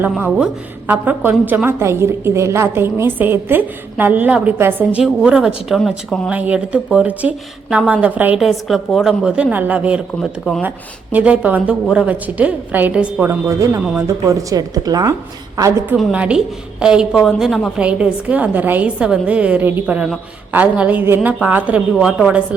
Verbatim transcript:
மாவு அப்புறம் கொஞ்சமாக தயிர் இது எல்லாத்தையுமே சேர்த்து நல்லா அப்படி பிசைஞ்சு ஊற வச்சிட்டோன்னு வச்சுக்கோங்களேன். எடுத்து பொரித்து நம்ம அந்த ஃப்ரைட் ரைஸ்க்குள்ளே போடும்போது நல்லாவே இருக்கும் பார்த்துக்கோங்க. இதை இப்போ வந்து ஊற வச்சுட்டு ஃப்ரைட் ரைஸ் போடும்போது நம்ம வந்து பொரித்து எடுத்துக்கலாம். அதுக்கு முன்னாடி இப்போ வந்து நம்ம ஃப்ரைட் ரைஸ்க்கு அந்த ரைஸை வந்து ரெடி பண்ணணும். அதனால இது என்ன பாத்திரம் இப்படி ஓட்ட ஓட